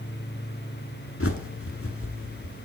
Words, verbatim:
(no speech)